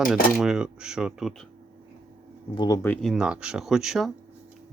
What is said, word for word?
Не думаю, що тут було би інакше. Хоча